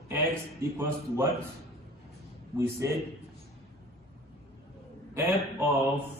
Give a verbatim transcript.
x equals to what? We said f of